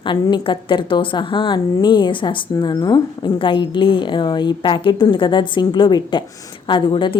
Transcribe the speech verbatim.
అన్ని కత్తెరతో సహా అన్నీ వేసేస్తున్నాను. ఇంకా ఇడ్లీ ఈ ప్యాకెట్ ఉంది కదా, అది సింక్లో పెట్టా, అది కూడా